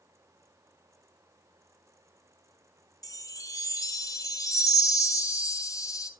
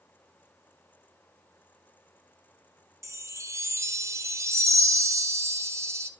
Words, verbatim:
(no speech)